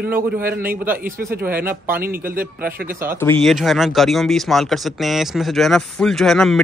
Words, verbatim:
इन लोगों को जो है नहीं पता, इसमें से जो है ना पानी निकलते प्रेशर के साथ। तो ये जो है ना गाड़ियों में भी इस्तेमाल कर सकते हैं। इसमें से जो है ना फुल जो है ना